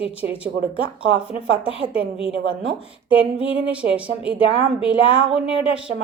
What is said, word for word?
ഉച്ചരിച്ചു കൊടുക്കുക. ഖാഫിന് ഫതഹ തെൻവീന് വന്നു. തെൻവീനിന് ശേഷം ഇദ്ഗാം ബിലാ ഗുന്നയുടെ അക്ഷരമാണ്